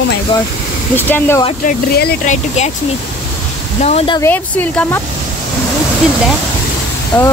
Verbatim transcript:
Oh my god, this time the water really tried to catch me. Now the waves will come up. Still there.